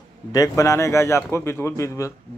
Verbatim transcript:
deck बनाने guys आपको बिल्कुल